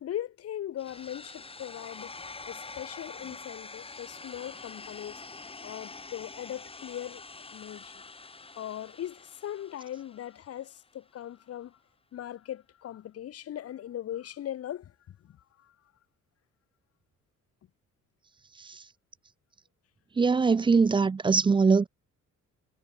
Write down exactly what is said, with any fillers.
Do you think government should provide a special incentive for small companies or to adopt clear measure? Or is this sometime that has to come from market competition and innovation alone? Yeah, I feel that a smaller